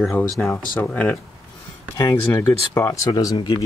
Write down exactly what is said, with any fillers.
your hose now, so and it hangs in a good spot so it doesn't give you